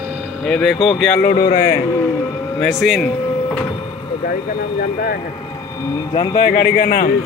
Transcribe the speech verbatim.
ये देखो क्या लोड हो रहा है, मशीन। तो गाड़ी का नाम जानता है? जानता है गाड़ी का नाम?